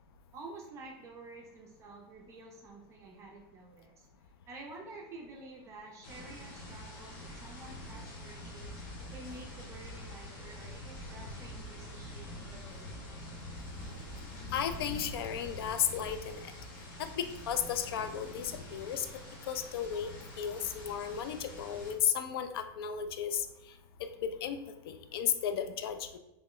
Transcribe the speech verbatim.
almost like the words themselves reveal something I hadn't noticed. And I wonder if you believe that sharing your struggles with someone trustworthy can make the burden lighter or if it's rushing decision the I think sharing does lighten it. Not because the struggle disappears, but because the weight feels more manageable when someone acknowledges it with empathy instead of judgment.